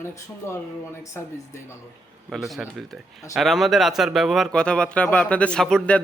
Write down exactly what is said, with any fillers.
অনেক সুন্দর, অনেক সার্ভিস দেয়, ভালো ভালো সার্ভিস দেয়। আর আমাদের আচার ব্যবহার, কথাবার্তা বা আপনাদের সাপোর্ট দেয়